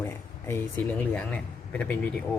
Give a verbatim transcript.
เนี่ยไอ้สีเหลืองๆเนี่ยจะเป็นวิดีโอ